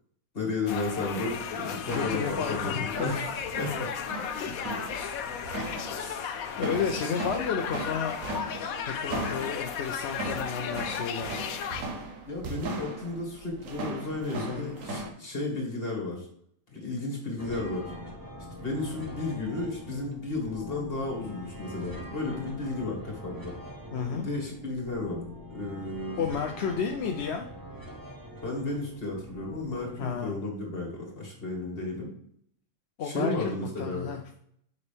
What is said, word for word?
Nereye de sardım. Öyle senin var mı böyle kafana takılan böyle enteresan fenomenler şeyler? Ya benim aklımda sürekli böyle uzayla ilgili şey bilgiler var. Böyle ilginç bilgiler var. İşte Venüs'ün bir günü işte bizim bir yılımızdan daha uzunmuş mesela. Böyle bir bilgi var kafamda. Hı hı. Değişik bilgiler var. Ee, o Merkür değil miydi ya? Ben Venüs diye hatırlıyorum ama Merkür de olabilir belki. Aşırı emin değilim. O şey Merkür mesela.